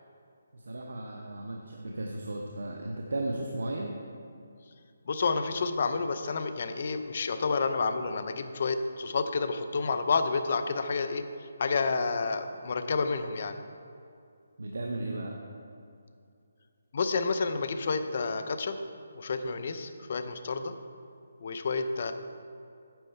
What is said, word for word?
بصراحة أنا ما عملتش قبل كده صوصات، فأنت بتعمل صوص معين؟ بص، هو انا في صوص بعمله، بس انا م- يعني ايه، مش يعتبر انا بعمله. انا بجيب شويه صوصات كده بحطهم على بعض، بيطلع كده حاجه ايه، حاجه مركبه منهم يعني. بتعمل إيه بقى؟ بص، يعني مثلا انا بجيب شويه آه، كاتشب، وشويه مايونيز، وشويه مستردة، وشويه